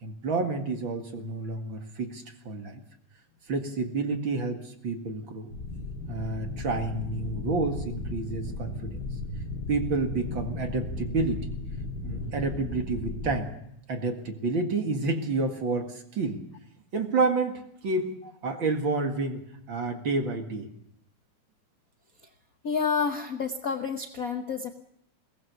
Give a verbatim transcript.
Employment is also no longer fixed for life. Flexibility helps people grow. Uh, trying new roles increases confidence. People become adaptability, mm, adaptability with time. Adaptability is a key of work skill. Employment keep uh, evolving uh, day by day. Yeah, discovering strength is a